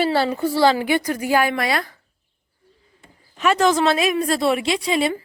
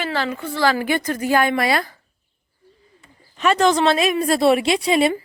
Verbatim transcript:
Koyunlarını, kuzularını götürdü yaymaya. Hadi o zaman evimize doğru geçelim.